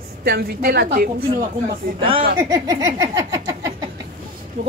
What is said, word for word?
T'es invité là, t'es...